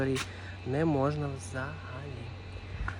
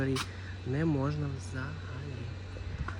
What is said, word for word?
Не можна взагалі.